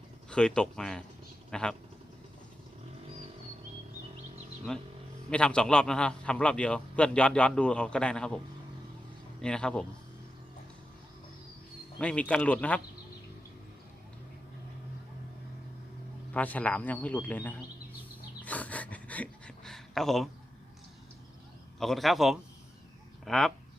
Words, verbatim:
เคยตกมานะครับไม่ไม่ทำสองรอบนะครับทำรอบเดียวเพื่อนย้อนย้อนดูเอาก็ได้นะครับผมนี่นะครับผมไม่มีการหลุดนะครับปลาฉลามยังไม่หลุดเลยนะครับ ครับผมขอบคุณครับผมครับ